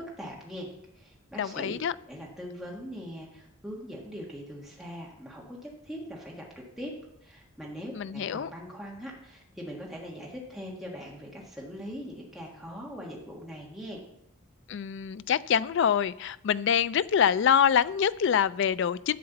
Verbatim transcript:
phức tạp nghe. Bác Đồng ý sĩ đó. để là tư vấn nè, hướng dẫn điều trị từ xa mà không có nhất thiết là phải gặp trực tiếp. Mà nếu Mình bạn hiểu. còn băn khoăn á, thì mình có thể là giải thích thêm cho bạn về cách xử lý những cái ca khó qua dịch vụ này nghe. Ừm, chắc chắn rồi. Mình đang rất là lo lắng nhất là về độ chính